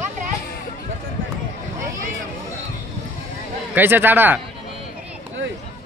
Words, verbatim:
कैसे चाड़ा